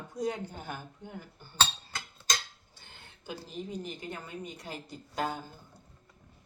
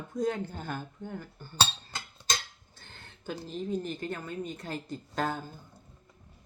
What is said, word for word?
เพื่อนค่ะเพื่อนตอนนี้พี่นีก็ยังไม่มีใครติดตาม